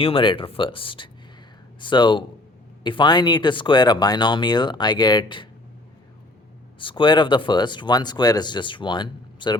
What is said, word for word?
numerator first. So if I need to square a binomial, I get square of the first. One square is just one. So